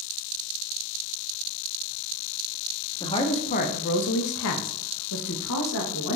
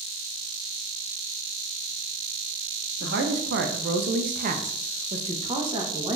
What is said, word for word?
The hardest part of Rosalie's task was to toss up one